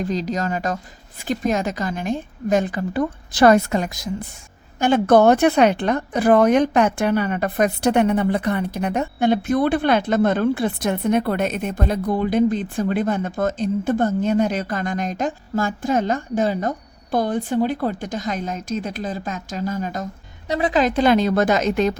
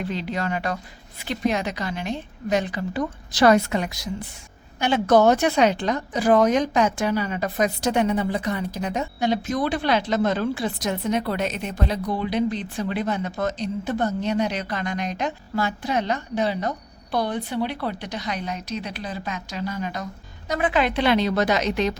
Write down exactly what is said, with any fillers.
Video ആണ് കേട്ടോ, skip ചെയ്യാതെ കാണണേ. Welcome to choice collections. നല്ല ഗോർജസ് ആയിട്ടുള്ള റോയൽ പാറ്റേൺ ആണ് കേട്ടോ ഫസ്റ്റ് തന്നെ നമ്മൾ കാണിക്കുന്നത്. നല്ല ബ്യൂട്ടിഫുൾ ആയിട്ടുള്ള മെറൂൺ ക്രിസ്റ്റൽസിന്റെ കൂടെ ഇതേപോലെ ഗോൾഡൻ ബീഡ്സും കൂടി വന്നപ്പോൾ എന്ത് ഭംഗിയെന്നറിയോ കാണാനായിട്ട്. മാത്രമല്ല ഇത് കണ്ടോ, പേൾസും കൂടി കൊടുത്തിട്ട് ഹൈലൈറ്റ് ചെയ്തിട്ടുള്ള ഒരു പാറ്റേൺ ആണ് കേട്ടോ. നമ്മുടെ കഴുത്തിൽ അണിയുമ്പോൾ ഇതേപോലെ